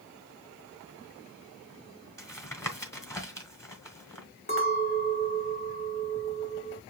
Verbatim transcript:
(no speech)